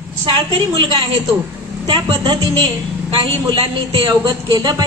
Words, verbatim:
शाळकरी मुलगा आहे तो, त्या पद्धतीने काही मुलांनी ते अवगत केलं पाहिजे.